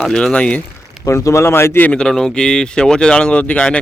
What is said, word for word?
आलेलं नाही आहे. पण तुम्हाला माहिती आहे मित्रांनो की शेवटच्या झाडांवरती काय नाही